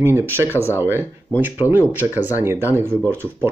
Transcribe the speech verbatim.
Gminy przekazały bądź planują przekazanie danych wyborców